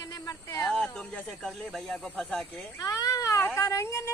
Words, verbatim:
मरते हैं। तुम जैसे कर ले भैया को फंसा के। हाँ, हाँ करेंगे।